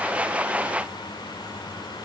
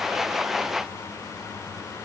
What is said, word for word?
(no speech)